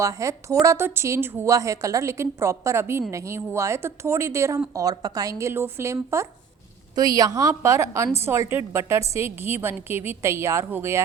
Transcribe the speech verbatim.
है, थोड़ा तो चेंज हुआ है कलर लेकिन प्रॉपर अभी नहीं हुआ है, तो थोड़ी देर हम और पकाएंगे लो फ्लेम पर। तो यहाँ पर अनसॉल्टेड बटर से घी बनके भी तैयार हो गया